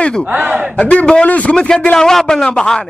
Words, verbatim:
haddii booliisku mid ka dilaan waa banaan baxaan